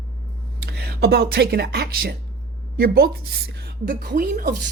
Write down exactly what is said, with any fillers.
about taking action. You're both the Queen of